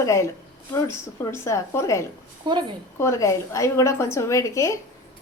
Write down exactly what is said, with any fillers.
కూరగాయలు fruits fruits కూరగాయలు కూరగాయలు కూరగాయలు అవి కూడా కొంచెం వేడికి